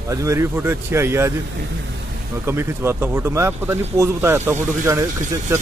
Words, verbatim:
आज मेरी भी फोटो अच्छी आई है। आज मैं कमी खिंचवाता फोटो, मैं पता नहीं पोज बताया था फोटो खिंचाने खिंच